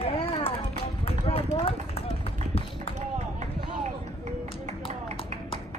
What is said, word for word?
Yeah.